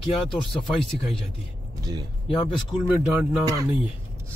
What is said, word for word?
कियात और सफाई सिखाई जाती है जी। यहाँ पे स्कूल में डांटना नहीं है।